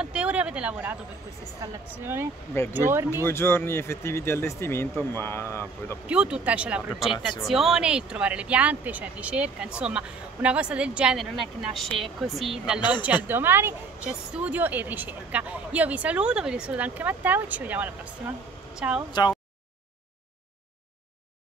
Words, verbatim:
Quante ore avete lavorato per questa installazione? Beh, due giorni? due giorni effettivi di allestimento, ma poi dopo più tutta c'è la, la progettazione, il trovare le piante, c'è ricerca, insomma una cosa del genere non è che nasce così no. dall'oggi al domani, c'è studio e ricerca. Io vi saluto, vi saluto anche Matteo e ci vediamo alla prossima. Ciao! Ciao!